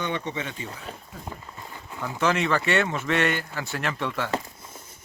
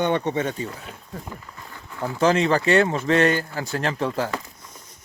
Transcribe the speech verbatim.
de la cooperativa. Antoni Baquer mos ve ensenyant peltar.